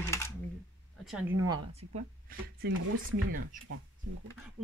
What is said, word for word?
Ah tiens, du noir là, c'est quoi? C'est une grosse mine, je crois.